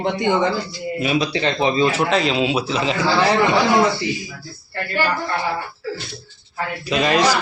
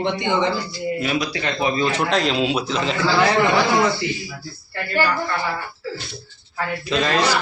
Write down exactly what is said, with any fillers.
मोमबत्ती होगा ना, मोमबत्ती का को अभी वो छोटा ही है मोमबत्ती लगा। तो गाइस